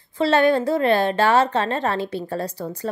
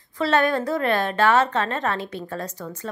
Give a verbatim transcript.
ஃபுல்லாகவே வந்து ஒரு டார்க்கான ராணி பிங்க் கலர் ஸ்டோன்ஸில்